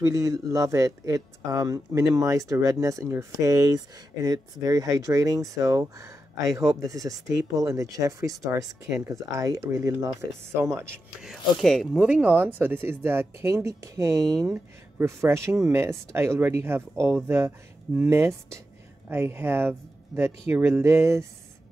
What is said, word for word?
really love it. It um, minimizes the redness in your face, and it's very hydrating. So I hope this is a staple in the Jeffree Star Skin because I really love this so much. Okay, moving on. So this is the Candy Cane Refreshing Mist. I already have all the mist. I have that here release,